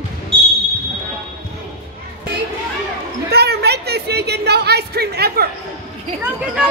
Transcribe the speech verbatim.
You better make this so you get no ice cream ever. You don't get no